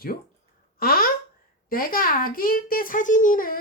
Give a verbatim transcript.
내가 아기일 때 사진이네.